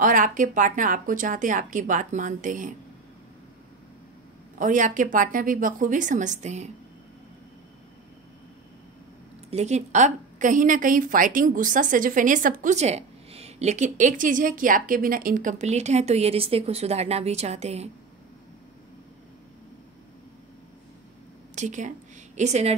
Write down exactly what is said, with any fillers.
और आपके पार्टनर आपको चाहते हैं, आपकी बात मानते हैं, और ये आपके पार्टनर भी बखूबी समझते हैं। लेकिन अब कहीं ना कहीं फाइटिंग, गुस्सा, सिजोफ्रेनिया सब कुछ है, लेकिन एक चीज है कि आपके बिना इनकम्प्लीट हैं, तो ये रिश्ते को सुधारना भी चाहते हैं। ठीक है, इस एनर्जी